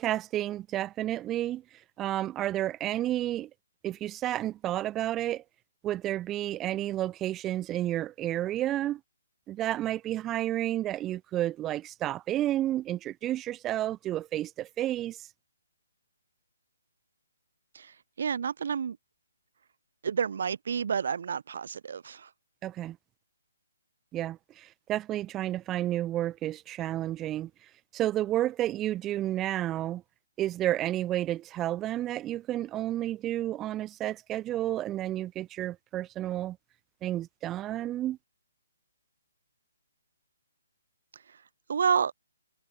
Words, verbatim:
Casting, definitely. Um, are there any if you sat and thought about it, would there be any locations in your area that might be hiring that you could, like, stop in, introduce yourself, do a face-to-face? Yeah, not that I'm there might be, but I'm not positive. Okay. Yeah. Definitely trying to find new work is challenging. So the work that you do now, is there any way to tell them that you can only do on a set schedule and then you get your personal things done? Well